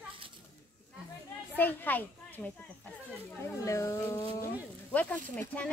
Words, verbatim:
Say hi to my people first. Hello. Welcome to my channel.